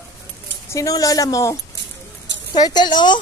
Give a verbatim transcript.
Sinong lola mo? Turtle, oh.